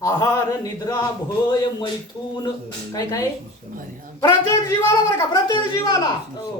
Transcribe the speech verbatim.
आहार निद्रा भय मैथून काय काय प्रत्येक जीवाला बरं का प्रत्येक जीवाला